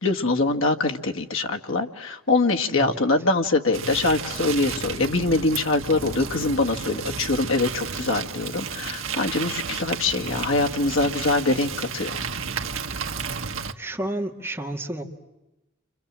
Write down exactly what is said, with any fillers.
Biliyorsun o zaman daha kaliteliydi şarkılar. Onun eşliği altında dans ede ede, şarkı söyleye söyleye, bilmediğim şarkılar oluyor. Kızım bana söylüyor, açıyorum, evet çok güzel diyorum. Bence müzik güzel bir şey ya. Hayatımıza güzel bir renk katıyor. Şu an şansım o